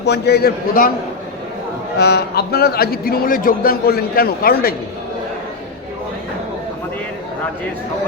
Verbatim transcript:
পঞ্চায়েতের প্রধান আপনারা আজকে তৃণমূলে যোগদান করলেন কেন, কারণটা কি? আমাদের রাজ্যের